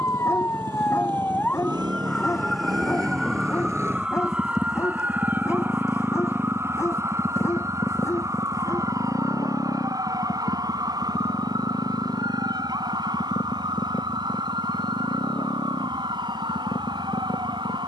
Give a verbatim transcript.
(no speech)